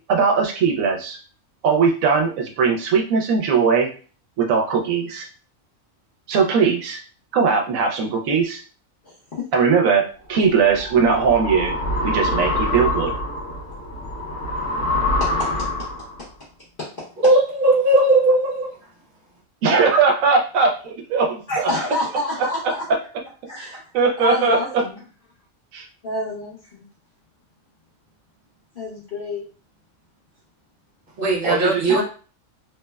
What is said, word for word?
About us Keeblers, all we've done is bring sweetness and joy with our cookies. So please, go out and have some cookies. And remember, Keeblers will not harm you, we just make you feel good. That was awesome. That was awesome. That was great. Wait, now don't you